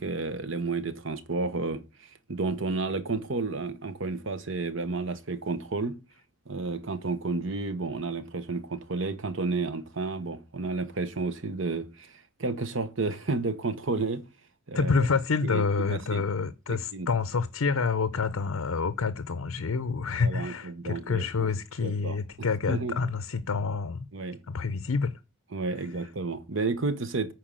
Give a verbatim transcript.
que les moyens de transport euh, dont on a le contrôle. Encore une fois, c'est vraiment l'aspect contrôle. Euh, quand on conduit, bon, on a l'impression de contrôler. Quand on est en train, bon, on a l'impression aussi de quelque sorte de, de contrôler. C'est Euh, plus ce facile qui est plus de, facile, de, de s- effectivement. t'en sortir euh, au cas d'un, au cas de danger ou Voilà, un peu de quelque danger. chose qui D'accord. est un incident Oui, imprévisible. oui, exactement. Ben écoute, c'est